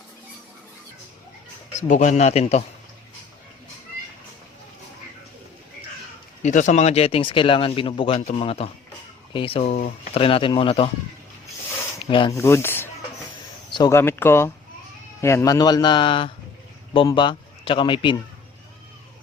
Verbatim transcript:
Subukan natin to. Dito sa mga jettings kailangan binubugan itong mga to. Okay, so try natin muna to. Ayan, goods. So gamit ko, ayan, manual na bomba, tsaka may pin.